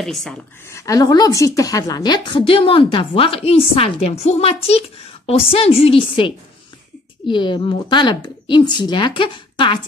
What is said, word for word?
الرسالة. Alors l'objet تاع la lettre demande d'avoir une salle d'informatique au sein du lycée. مطالب امتلاك قاعة